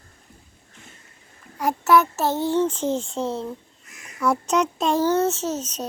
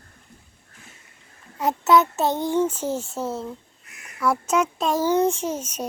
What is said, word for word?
Attack the incision. Attack the incision.